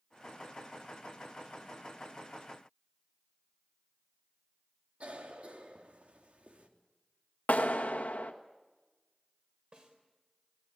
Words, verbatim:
(no speech)